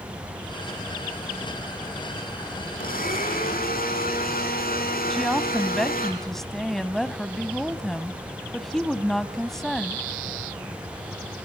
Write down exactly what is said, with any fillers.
She often begged him to stay and let her behold him, but he would not consent.